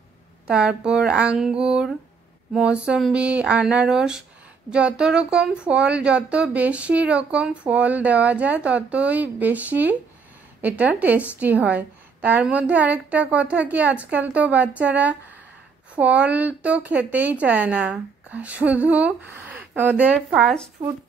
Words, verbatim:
তারপর আঙ্গুর, মৌসম্বি, আনারস, যত রকম ফল, যত বেশি রকম ফল দেওয়া যায় ততই বেশি এটা টেস্টি হয়। তার মধ্যে আরেকটা কথা কি, আজকাল তো বাচ্চারা ফল তো খেতেই চায় না, শুধু ওদের ফাস্ট ফুড